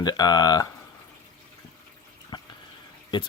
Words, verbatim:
And uh, it's